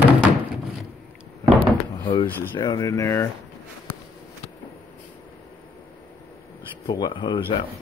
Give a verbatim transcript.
The hose is down in there. Just pull that hose out.